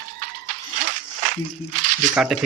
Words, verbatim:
काटे